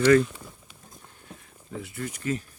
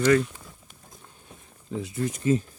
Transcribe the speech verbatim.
Aí, as duas aqui.